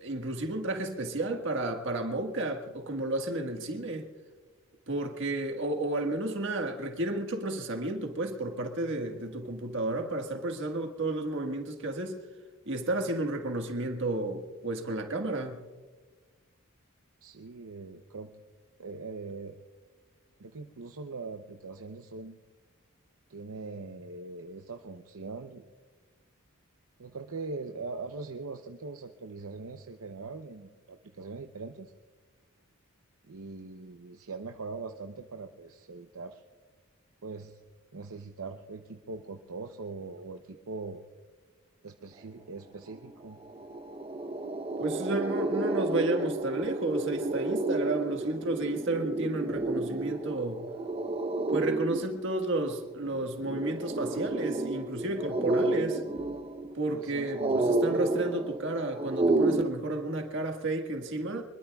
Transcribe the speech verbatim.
inclusive un traje especial para, para mocap, o como lo hacen en el cine, porque, o, o al menos una, requiere mucho procesamiento, pues, por parte de, de tu computadora para estar procesando todos los movimientos que haces y estar haciendo un reconocimiento, pues, con la cámara. Sí, eh, creo, eh, eh, creo que incluso la aplicación de Zoom tiene esta función. Yo creo que ha, ha recibido bastantes actualizaciones en general en aplicaciones diferentes y se han mejorado bastante para pues evitar pues necesitar equipo costoso o equipo especi- específico. Pues o sea, no, no nos vayamos tan lejos, ahí está Instagram, los filtros de Instagram tienen reconocimiento, pues reconocen todos los, los movimientos faciales, inclusive corporales, porque pues están rastreando tu cara, cuando te pones a lo mejor alguna cara fake encima